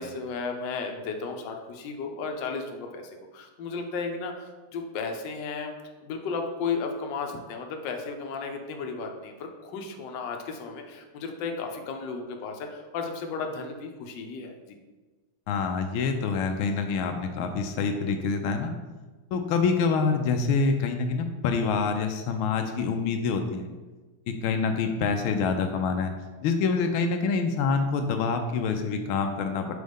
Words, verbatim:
जो है मैं देता हूँ साठ खुशी को और चालीस दूँगा पैसे को। तो मुझे लगता है कि ना जो पैसे हैं बिल्कुल अब कोई अब कमा सकते हैं मतलब पैसे कमाना एक इतनी बड़ी बात नहीं है। पर खुश होना आज के समय में मुझे लगता है काफ़ी कम लोगों के पास है और सबसे बड़ा धन भी खुशी ही है। जी। हाँ, ये तो है। कहीं न कहीं आपने काफ़ी सही तरीके से बताया ना। तो कभी-कभार जैसे कहीं न कहीं ना परिवार या समाज की उम्मीदें होती हैं, कि कहीं न कहीं पैसे ज़्यादा कमाना है, जिसकी वज़ह से कहीं न कहीं ना इंसान को दबाव की वज़ह से भी काम करना पड़ता है।